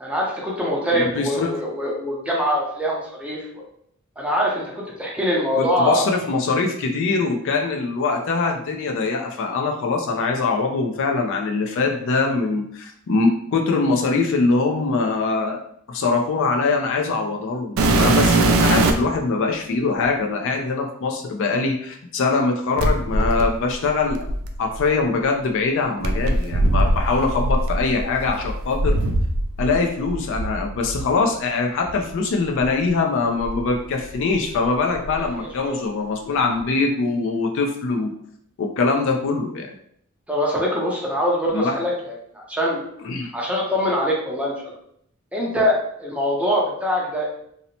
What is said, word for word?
انا عارف انت كنت مغترب بيصرف. و- و- والجامعه ليها مصاريف. انا عارف انت كنت بتحكي لي كنت الموضوع. بصرف مصاريف كتير، وكان ال- وقتها الدنيا ضيقة، فأنا خلاص أنا عايز أعوضهم فعلا عن اللي فات ده، من من كتر المصاريف اللي هم صرفوها عليا. أنا عايز أعوضها لهم. أنا بس يعني الواحد ما بقاش في إيده حاجة. أنا قاعد هنا في مصر بقالي سنة متخرج، ما بشتغل حرفيا بجد بعيد عن مجالي، يعني ب- بحاول أخبط في أي حاجة عشان خاطر الاقي فلوس. انا بس خلاص يعني حتى الفلوس اللي بلاقيها ما, ما ما بتكفنيش، فما بالك بقى لما اتجوز وابقى مسؤول عن بيت و- وطفل و- والكلام ده كله يعني. طب يا صديقي بص، انا عاوز برضه الواحد اسالك يعني عشان عشان اطمن عليك والله مش اكتر. انت الموضوع بتاعك ده